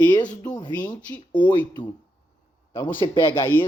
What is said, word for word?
Êxodo vinte e oito. Então você pega Êxodo